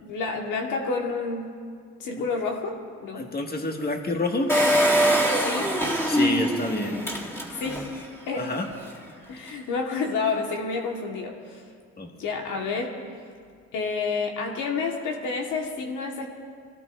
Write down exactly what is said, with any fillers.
Bla blanca con un círculo rojo. No. Entonces es blanca y rojo. Sí, está bien. Sí. Eh. Ajá. No me acordaba, sé que me había confundido. Oh. Ya, a ver. Eh, ¿A qué mes pertenece el signo de